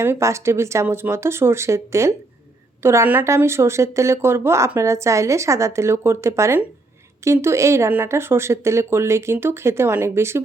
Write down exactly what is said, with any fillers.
আমি পাঁচ টেবিল চামচ মতো সরষের তেল। তো রান্নাটা আমি সরষের তেলে করব, আপনারা চাইলে সাদা তেলেও করতে পারেন, কিন্তু এই রান্নাটা সরষের তেলে করলে কিন্তু খেতে অনেক বেশি